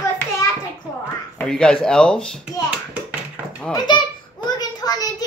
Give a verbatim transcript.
for Santa Claus. Are you guys elves? Yeah. Oh. And then we're going to turn into